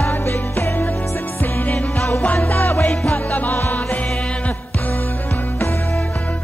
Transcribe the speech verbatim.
begin succeeding. No wonder we put them all in.